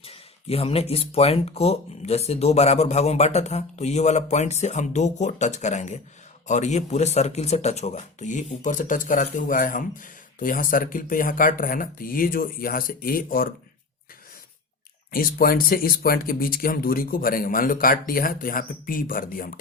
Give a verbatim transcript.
कि हमने इस पॉइंट को जैसे दो बराबर भागों में बांटा था, तो ये वाला पॉइंट से हम दो को टच कराएंगे और ये पूरे सर्किल से टच होगा। तो ये ऊपर से टच कराते हुए आए हम, तो यहाँ सर्किल पे यहाँ काट रहा है ना, तो ये जो यहाँ से ए और इस पॉइंट से इस पॉइंट के बीच की हम दूरी को भरेंगे। मान लो काट दिया है तो यहाँ पे पी भर दिया हम।